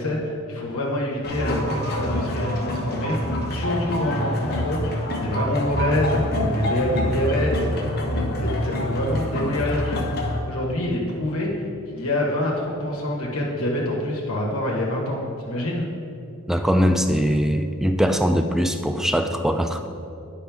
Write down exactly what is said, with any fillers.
Il faut vraiment éviter la surtout les marrons mauvaises, les bérets, des aujourd'hui, il est prouvé qu'il y a vingt à trente pour cent de cas de diabète en plus par rapport à il y a vingt ans. T'imagines? Là, quand même, c'est une personne de plus pour chaque trois quatre.